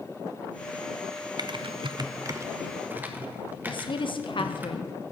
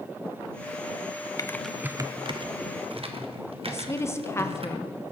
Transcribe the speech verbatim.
Sweet as Catherine.